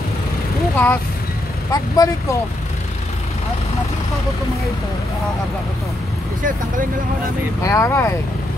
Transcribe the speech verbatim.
Bukas, pagbalik ko, at nakita ko ito mga ito, nakakarga ko ito. Kasi tanggalin na lang ako namin. Kaya nga eh.